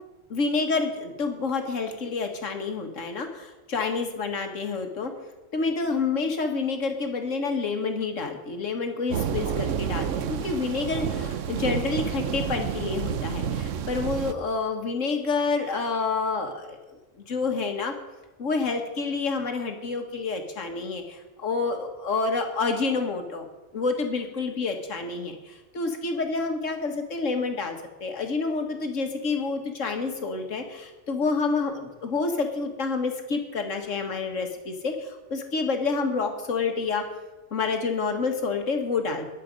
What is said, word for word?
Vinegar तो बहुत health के लिए अच्छा नहीं होता है ना, चाइनीज़ बनाते हो तो। तो मैं तो हमेशा विनेगर के बदले ना लेमन ही डालती हूँ, लेमन को ही स्क्वीज़ करके डालती हूँ, क्योंकि विनेगर जनरली खट्टेपन के लिए होता है। पर वो अ, विनेगर अ, जो है ना, वो हेल्थ के लिए, हमारी हड्डियों के लिए अच्छा नहीं है। औ और अजीनोमोटो, वो तो बिल्कुल भी अच्छा नहीं है। तो उसके बदले हम क्या कर सकते हैं, लेमन डाल सकते हैं। अजीनोमोटो तो जैसे कि वो तो चाइनीज़ सॉल्ट है, तो वो हम ह हो सके उतना हमें स्किप करना चाहिए हमारी रेसिपी से। उसके बदले हम रॉक सॉल्ट या हमारा जो नॉर्मल सॉल्ट है वो डाल